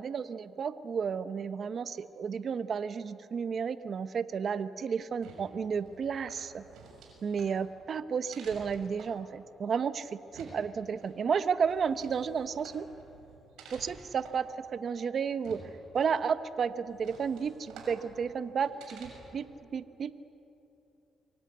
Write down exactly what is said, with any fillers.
On est dans une époque où, heu, on est vraiment c'est au début, on nous parlait juste du tout numérique, mais en fait, là, le téléphone prend une place, mais heu, pas possible dans la vie des gens, en fait. Vraiment, tu fais tout avec ton téléphone et moi, je vois quand même un petit danger dans le sens où, pour ceux qui savent pas très, très bien gérer ou voilà, hop, tu pars avec ton téléphone, bip, tu bipes avec ton téléphone, bap, tu bip, bip, bip, bip.